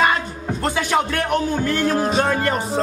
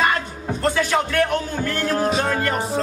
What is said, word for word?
Você é xadrez ou no mínimo Daniel San.